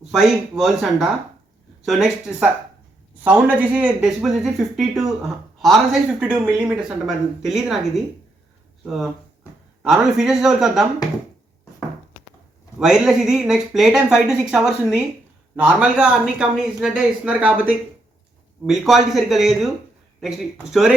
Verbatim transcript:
Five words అంట. So next sound వచ్చేసి decibels వచ్చి fifty two horn size fifty two millimetres అంట, మరి తెలియదు నాకు ఇది. సో నార్మల్ ఫీచర్స్ వరకు వద్దాం. వైర్లెస్ ఇది. Next play time five to six hours ఉంది. నార్మల్గా అన్ని కంపెనీస్ ఇచ్చినట్టే ఇస్తున్నారు, కాకపోతే బిల్ క్వాలిటీ సరిగ్గా లేదు. Next storage